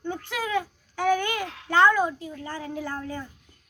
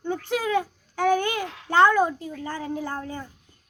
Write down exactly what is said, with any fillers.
Mixer கலவி லாவில் ஒட்டி விடலாம், ரெண்டு லாவ்லையும்.